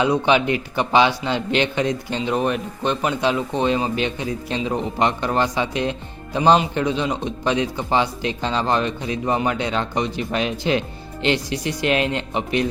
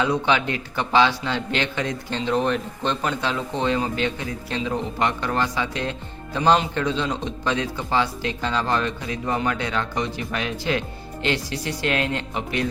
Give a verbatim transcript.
તાલુકા દીઠ કપાસના બે ખરીદ કેન્દ્રો હોય એટલે કોઈપણ તાલુકો હોય એમાં બે ખરીદ કેન્દ્રો ઊભા કરવા સાથે તમામ ખેડૂતોનો ઉત્પાદિત કપાસ ટેકાના ભાવે ખરીદવા માટે રાઘવજીભાઈએ છે એ સીસીસીઆઈને અપીલ